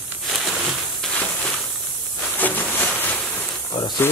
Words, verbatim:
Ahora sí.